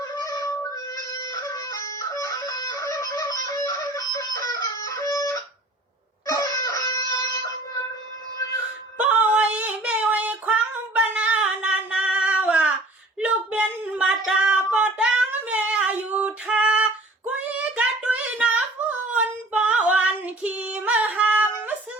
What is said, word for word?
ขี่มาหำซื้